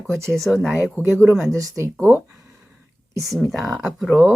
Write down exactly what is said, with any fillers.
거치해서 나의 고객으로 만들 수도 있고 있습니다. 앞으로